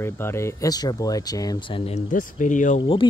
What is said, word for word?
Everybody, it's your boy James, and in this video we'll be